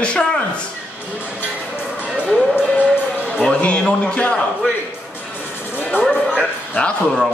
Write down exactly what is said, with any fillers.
Insurance. Well, he ain't on the cow. That's what wrong.